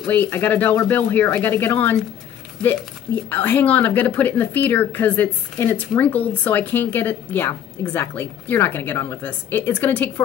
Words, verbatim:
Wait, I got a dollar bill here. I got to get on. The, uh, hang on, I've got to put it in the feeder because it's, and it's wrinkled, so I can't get it. Yeah, exactly. You're not going to get on with this. It, it's going to take forever.